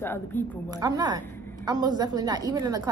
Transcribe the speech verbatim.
to other people, but I'm not. I'm most definitely not. Even in the class.